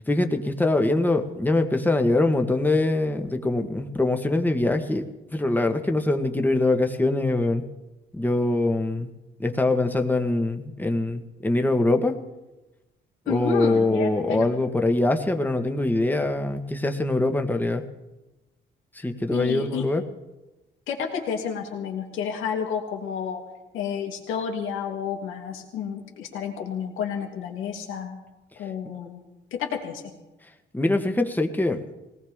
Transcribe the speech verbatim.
Fíjate que estaba viendo, ya me empiezan a llegar un montón de, de como promociones de viaje, pero la verdad es que no sé dónde quiero ir de vacaciones, weón. Yo mm, estaba pensando en, en, en ir a Europa o, Ujú, o algo por ahí Asia, pero no tengo idea qué se hace en Europa en realidad. Sí, que tú has ido a ¿Y, algún lugar. y qué te apetece más o menos? ¿Quieres algo como eh, historia o más mm, estar en comunión con la naturaleza? ¿O qué te apetece? Mira, fíjate, ahí que